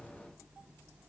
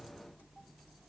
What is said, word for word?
(no speech)